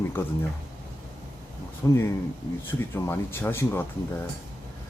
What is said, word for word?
있거든요. 손님이 술이 좀 많이 취하신 것 같은데